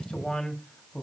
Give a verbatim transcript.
to one who